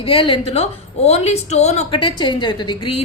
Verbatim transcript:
ఇదే లెంత్ లో only stone ఒక్కటే చేంజ్ అవుతుంది. గ్రీన్